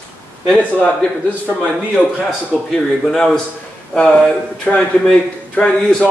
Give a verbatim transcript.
And it's a lot different. This is from my neoclassical period when I was uh, trying to make, trying to use all